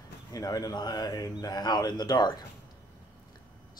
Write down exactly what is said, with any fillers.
you know, in, an, in out in the dark.